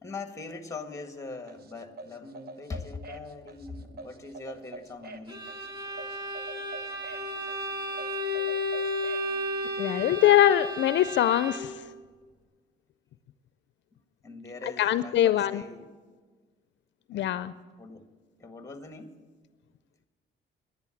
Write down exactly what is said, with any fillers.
And my favorite song is uh, Ba- Lambe Chekari. What is your favorite song, Anvi? Well, there are many songs. And there I is can't one say word one. say. Yeah. What, wa- yeah, what was the name?